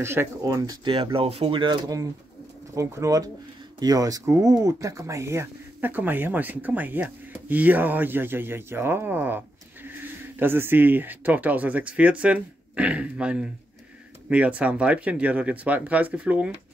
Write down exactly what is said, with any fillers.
Scheck und der blaue Vogel, der da so rum, rumknurrt. Ja, ist gut. Na, komm mal her. Na, komm mal her, Mäuschen. Komm mal her. Ja, ja, ja, ja, ja. Das ist die Tochter aus der sechs vierzehn. Mein mega zahmen Weibchen. Die hat heute den zweiten Preis geflogen.